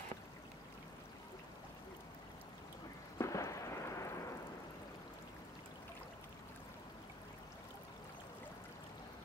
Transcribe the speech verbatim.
(no speech)